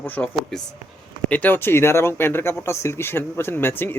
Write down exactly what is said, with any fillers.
Four piece. এটা হচ্ছে inner এবং প্যান্টের কাপড়টা সিল্কি শান্টেন পাচ্ছেন ম্যাচিং